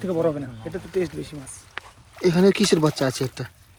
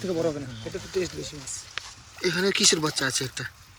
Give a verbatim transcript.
থেকে বড় হবে না, এটা একটু টেস্ট বেশি মাছ। এখানে কিসের বাচ্চা আছে একটা?